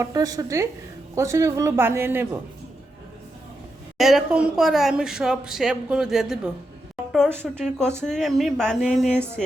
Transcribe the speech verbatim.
মটরশুঁটি কচুরিগুলো বানিয়ে নেব। এরকম করে আমি সব শেপগুলো দিয়ে দেব। মটরশুঁটির কচুরি আমি বানিয়ে নিয়েছি।